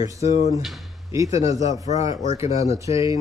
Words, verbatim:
Soon. Ethan is up front working on the chain.